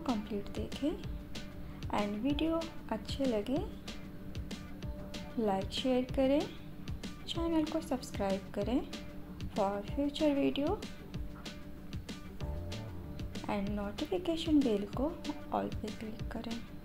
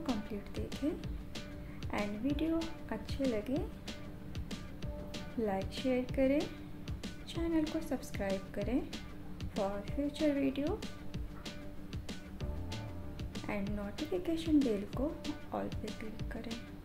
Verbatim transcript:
Complete देखें and video अच्छे लगे लाइक शेयर करें, चैनल को सब्सक्राइब करें for future video and notification bell को ऑल पे क्लिक करें।